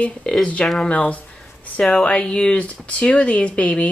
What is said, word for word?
is General Mills. So I used two of these babies.